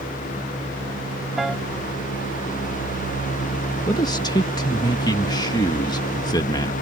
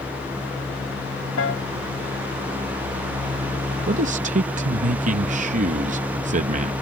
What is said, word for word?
"Let us take to making shoes," said Matt.